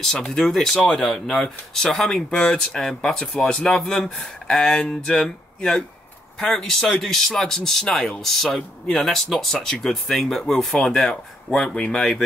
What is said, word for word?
something to do with this, I don't know. So hummingbirds and butterflies love them, and um, you know, apparently so do slugs and snails. So you know, that's not such a good thing, but we'll find out, won't we? Maybe.